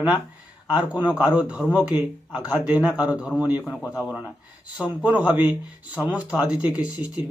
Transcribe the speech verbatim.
না, আর কোনো কারো ধর্মকে আঘাত দেয় না, কারো ধর্ম নিয়ে কোনো কথা বলে না। সম্পূর্ণভাবে সমস্ত আদি থেকে সৃষ্টির